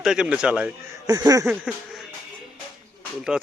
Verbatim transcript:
কেমনে চালায় উল্টা